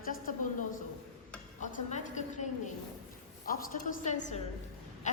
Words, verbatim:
adjustable nozzle, automatic cleaning, obstacle sensor,